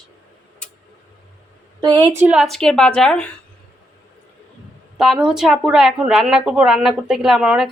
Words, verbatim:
তো এই ছিল আজকের বাজার। তো আমি হচ্ছে আপুরা এখন রান্না করব। রান্না করতে গেলে আমার অনেক